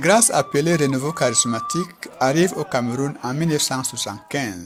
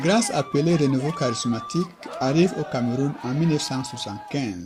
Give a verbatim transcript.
Grâce appelée renouveau charismatique arrive au Cameroun en mille neuf cent soixante-quinze.